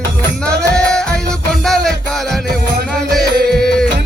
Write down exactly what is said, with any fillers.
ఉన్నదే ఐదు కొండలెక్కాలని ఓనలే